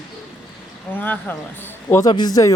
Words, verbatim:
Ona havas. O da bizde yok.